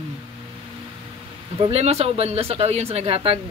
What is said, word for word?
Ang problema sa uban, wala sa kayo yun sa naghatag